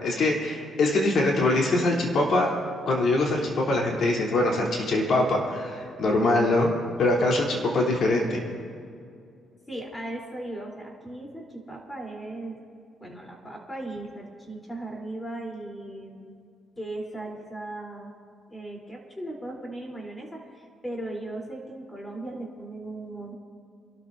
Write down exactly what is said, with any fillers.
Es que es que es diferente, porque es que salchipapa, cuando yo digo salchipapa la gente dice, bueno, salchicha y papa, normal, ¿no? Pero acá salchipapa es diferente. Sí, a eso iba. O sea, aquí salchipapa es, bueno, la papa y salchichas arriba y qué salsa, eh, ketchup le puedes poner y mayonesa, pero yo sé que en Colombia le ponen un